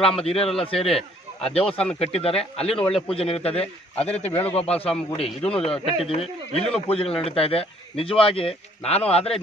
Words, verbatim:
ಗ್ರಾಮದ ಹಿರಿಯರೆಲ್ಲ ಸೇರಿ ಆ ದೇವಸ್ಥಾನ ಕಟ್ಟಿದ್ದಾರೆ, ಅಲ್ಲಿನೂ ಒಳ್ಳೆ ಪೂಜೆ ನಡೀತದೆ. ಅದೇ ರೀತಿ ವೇಣುಗೋಪಾಲ ಸ್ವಾಮಿ ಗುಡಿ ಇದನ್ನು ಕಟ್ಟಿದ್ದೀವಿ, ಇಲ್ಲೂ ಪೂಜೆಗಳು ನಡೀತಾ ಇದೆ. ನಿಜವಾಗಿ ನಾನು ಆದರೆ